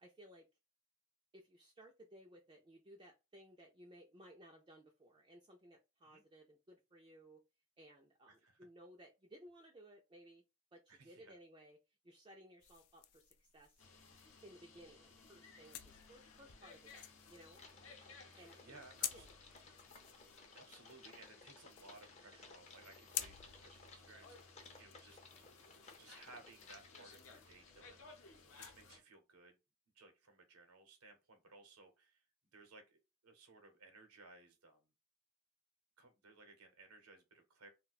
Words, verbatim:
I feel like if you start the day with it and you do that thing that you may might not have done before and something that's Mhm. positive and good for you and um, you know that you didn't want to do it maybe but you did it Yeah. anyway, you're setting yourself up for success in the beginning, like first thing, first, first part of the day, you know. And and Yeah, yeah, abs absolutely, and it takes a lot of pressure off, like, I can say from personal experience, like, you know, just just having that part of your day done just makes you feel good, j like, from a general standpoint, but also there's, like, a sort of energized, um, co there's, like, again, energized bit of click